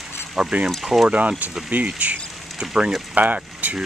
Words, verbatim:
are being poured onto the beach to bring it back to